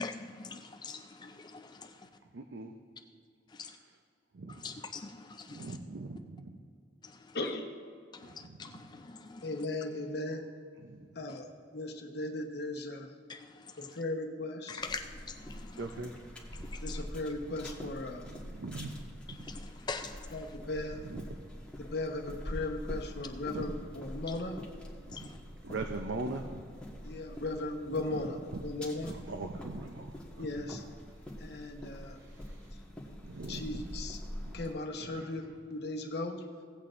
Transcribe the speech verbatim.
Mm-mm. Amen, amen. Uh, Mister David, there's a, a prayer request. Okay. There's a prayer request for uh, Doctor Bev. Did Bev have a prayer request for Reverend Ramona? Reverend Mona? Yeah, Reverend Ramona. Ramona. Oh, okay. Yes. And uh, she came out of surgery a few days ago.